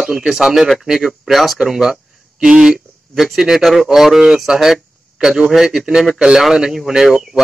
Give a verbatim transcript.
उनके सामने रखने के प्रयास करूंगा कि वैक्सीनेटर और सहायक का जो है इतने में कल्याण नहीं होने वाला।